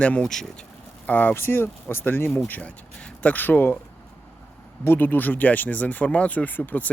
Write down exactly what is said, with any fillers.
не мовчить, а всі остальні мовчать. Так що буду дуже вдячний за інформацію всю про це.